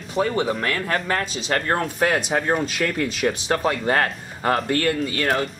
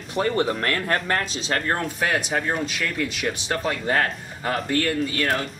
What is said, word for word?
Play with them, man. Have matches. Have your own feds. Have your own championships. Stuff like that. Uh, be in, you know,